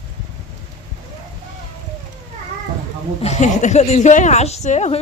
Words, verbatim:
দেখো দিদিভাই হাসছে।